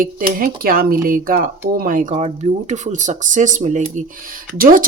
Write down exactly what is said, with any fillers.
देखते हैं क्या मिलेगा। Oh my God, beautiful success मिलेगी। जो